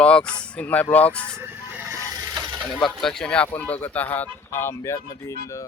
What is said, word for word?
blogs in my blogs आणि बघता क्षणी आपण बघत आहात हा आंब्यामधील